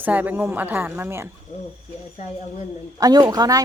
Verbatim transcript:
ใส่ไปงมอาถรรพ์มาเมียนอายุเขาได้